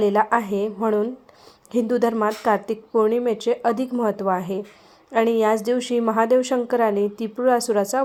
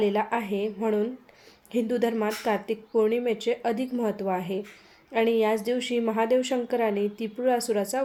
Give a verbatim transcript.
आलेला आहे, म्हणून हिंदू धर्मात कार्तिक पौर्णिमेचे अधिक महत्त्व आहे. आणि याच दिवशी महादेव शंकराने त्रिपुरासुराचा